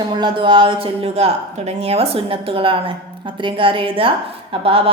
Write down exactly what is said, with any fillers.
ഇഷ്ടമുള്ള ദുആ ചൊല്ലുക തുടങ്ങിയവ സുന്നത്തുകളാണ്. അത്രയും കാര്യം എഴുതുക. അപ്പോൾ ആ